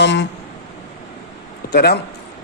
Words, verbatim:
ഉത്തരം